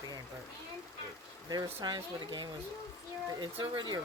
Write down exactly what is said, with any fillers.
the game, but it, there was times where the game was, it's already a